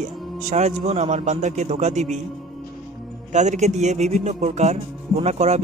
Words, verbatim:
সারা জীবন আমার বান্দাকে ধোঁকা দিবি, তাদেরকে দিয়ে বিভিন্ন প্রকার গুনাহ করাবি।